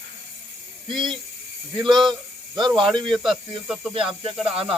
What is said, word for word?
ती बिलं जर वाढीव येत असतील तर तुम्ही आमच्याकडे आणा.